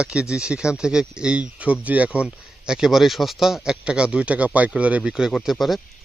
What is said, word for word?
KG, সেখান থেকে এই সবজি এখন একেবারেই সস্তা, এক টাকা দুই টাকা পাইকারি দরে বিক্রয় করতে পারে।